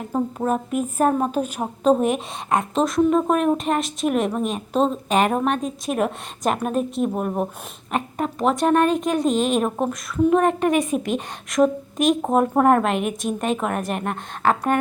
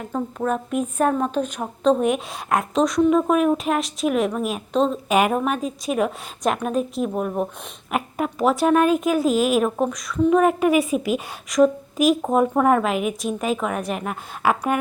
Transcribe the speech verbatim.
একদম পুরো পিৎজার মতো শক্ত হয়ে এত সুন্দর করে উঠে আসছিল এবং এত অ্যারোমা দিচ্ছিল যে আপনাদের কি বলবো। একটা পচা নারিকেল দিয়ে এরকম সুন্দর একটা রেসিপি সত্যি কল্পনার বাইরে, চিন্তাই করা যায় না। আপনারা